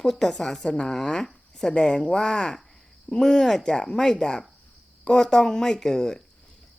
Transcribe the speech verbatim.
พุทธศาสนาแสดงว่าเมื่อจะไม่ดับก็ต้องไม่เกิด